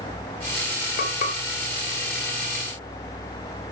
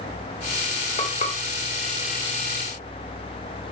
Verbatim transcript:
(no speech)